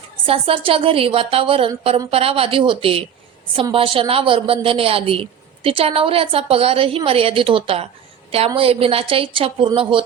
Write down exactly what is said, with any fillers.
सासरच्या घरी वातावरण परंपरावादी होते. संभाषणावर बंधने आली. तिच्या नवऱ्याचा पगारही मर्यादित होता. त्यामुळे बिनाच्या इच्छा पूर्ण होत